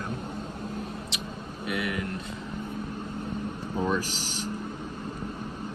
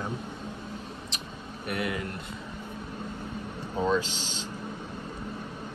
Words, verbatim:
And of course